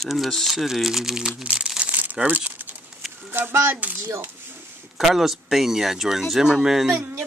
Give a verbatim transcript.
in the city. Garbage? Garbaggio. Carlos Peña, Jordan Zimmerman.